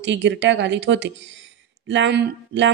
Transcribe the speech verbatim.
ती गिरट्या घालीत होते. लांब लांब